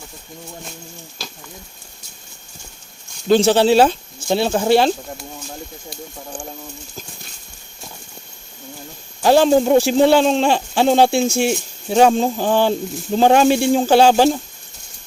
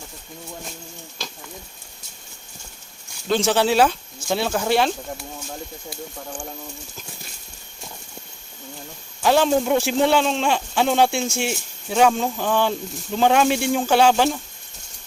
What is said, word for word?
Tapos kinuha na yun yung kaharian. Doon sa kanila? Sa kanilang kaharian? Baka bumabalik kasi doon para wala nang ano. Alam mo bro, simula nung na, ano natin si Ram, no? Uh, lumarami din yung kalaban, no?